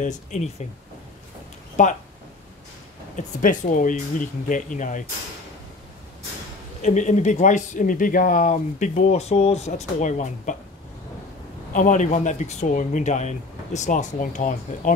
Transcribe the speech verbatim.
there's anything. But it's the best oil you really can get, you know. In my, in my big race, in my big um big bore saws, that's all I run. But I'm only run that big saw in winter, and this lasts a long time. I'm